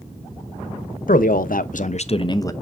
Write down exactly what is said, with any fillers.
Surely all that was understood in England.